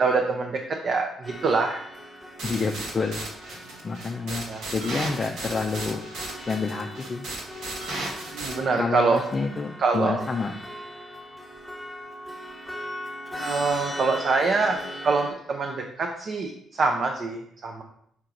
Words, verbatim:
kita udah teman deket ya gitulah. Iya betul, makanya jadi ya nggak terlalu diambil hati sih. Benar, kalau itu kalau sama uh, kalau saya kalau teman dekat sih sama sih sama